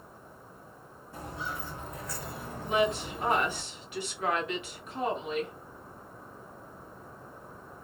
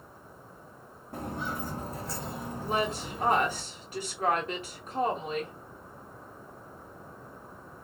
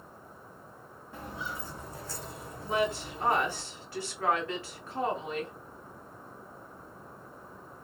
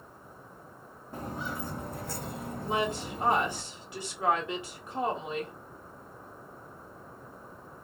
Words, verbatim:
Let us describe it calmly.